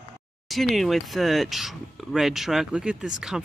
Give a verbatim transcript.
Continuing with the tr red truck, look at this comfort.